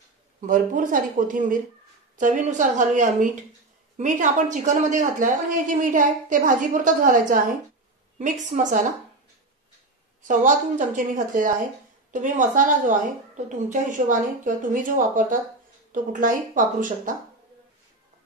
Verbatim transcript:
भरपूर सारी कोथिंबीर, चवीनुसार घालूया मीठ। मीठ आपण चिकन मध्ये घातलंय, पण हे जे मीठ आहे ते भाजीपुरतच घालायचं आहे। मिक्स मसाला सव्वा तीन चमचे मी घातलेला आहे। तुम्ही मसाला जो आहे तो तुमच्या हिशोबाने किंवा तुम्ही जो वापरतात तो कुठलाही वापरू शकता।